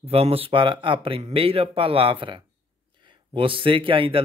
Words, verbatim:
Vamos para a primeira palavra. Você que ainda